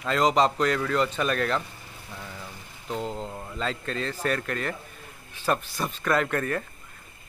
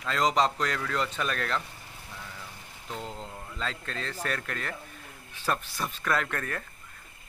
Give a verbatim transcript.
I hope आपको ये video अच्छा लगेगा, तो लाइक करिए, शेयर करिए, सब सब्सक्राइब करिए।